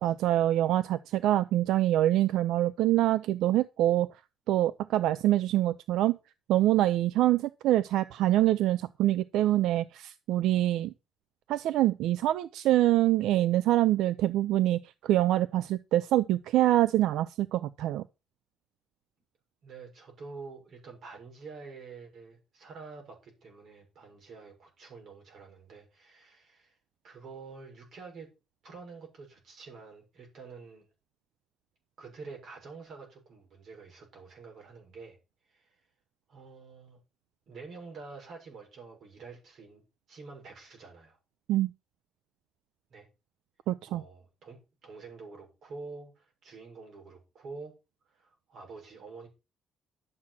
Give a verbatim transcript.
맞아요. 영화 자체가 굉장히 열린 결말로 끝나기도 했고, 또 아까 말씀해주신 것처럼 너무나 이 현 세태를 잘 반영해주는 작품이기 때문에 우리 사실은 이 서민층에 있는 사람들 대부분이 그 영화를 봤을 때 썩 유쾌하지는 않았을 것 같아요. 네, 저도 일단 반지하에 살아봤기 때문에 반지하의 고충을 너무 잘 아는데, 그걸 유쾌하게 풀어낸 것도 좋지만, 일단은 그들의 가정사가 조금 문제가 있었다고 생각을 하는 게, 어, 네 명 다 사지 멀쩡하고 일할 수 있지만 백수잖아요. 음, 네. 그렇죠. 어, 동, 동생도 그렇고, 주인공도 그렇고, 아버지, 어머니